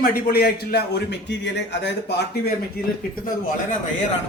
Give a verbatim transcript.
അടിപൊളിയായിട്ടുള്ള ഒരു മെറ്റീരിയൽ, അതായത് പാർട്ടി വെയർ മെറ്റീരിയൽ കിട്ടുന്നത് വളരെ റെയർ ആണ്.